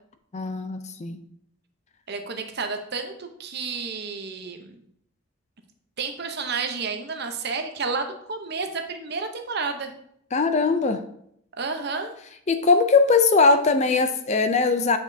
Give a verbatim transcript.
Ah, sim. Ela é conectada tanto que tem personagem ainda na série que é lá do começo da primeira temporada. Caramba! Aham. E como que o pessoal também, é, né, os